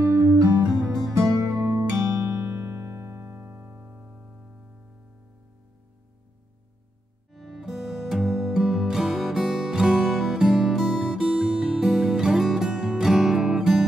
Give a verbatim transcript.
(no speech)